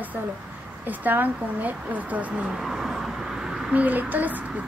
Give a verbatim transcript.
Solo estaban con él los dos niños. Miguelito les explicó